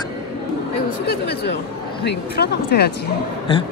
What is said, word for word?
이거 소개 좀 해줘요. 이거 프라다부터 해야지. 에?